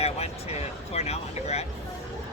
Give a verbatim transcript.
I went to Cornell undergrad.